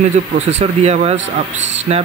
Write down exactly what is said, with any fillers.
में जो प्रोसेसर दिया हुआ है आप स्नैप